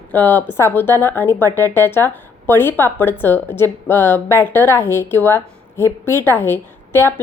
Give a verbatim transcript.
साबुदाणा आणि बटाट्याच्या पळी पापडचं जे बॅटर आहे किंवा हे पीठ आहे ते आपल्या